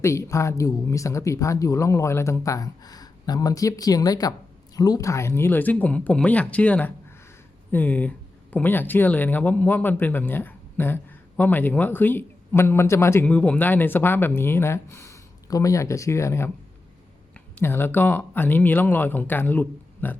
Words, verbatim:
ติพาดอยู่มีสังกติพาดอยู่ร่องรอยอะไรต่างๆนะมันเทียบเคียงได้กับรูปถ่ายอันนี้เลยซึ่งผมผมไม่อยากเชื่อนะเออผมไม่อยากเชื่อเลยนะครับว่าว่ามันเป็นแบบเนี้ยนะว่าหมายถึงว่าเฮ้ยมันมันจะมาถึงมือผมได้ในสภาพแบบนี้นะก็ไม่อยากจะเชื่อนะครับนะแล้วก็อันนี้มีร่องรอยของการหลุดนะ